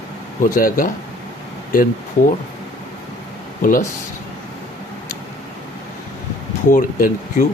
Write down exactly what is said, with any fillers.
हो जाएगा N four plus four N Q